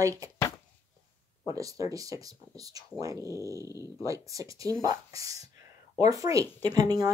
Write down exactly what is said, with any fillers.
like, what is thirty-six minus twenty, like sixteen bucks, or free, depending on